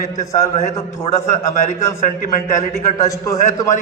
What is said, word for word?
इतने साल रहे तो थोड़ा सा अमेरिकन सेंटिमेंटैलिटी का टच तो है तुम्हारी